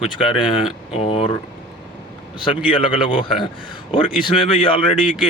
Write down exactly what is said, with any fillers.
कुछ कह रहे हैं और सबकी अलग अलग वो है। और इसमें भी ऑलरेडी के